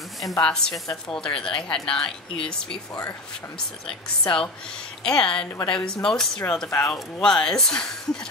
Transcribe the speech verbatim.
embossed with a folder that I had not used before from Sizzix. So, and what I was most thrilled about was that